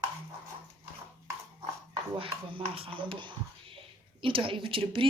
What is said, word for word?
wax ba ma qaanbo inta ay ku jira bariis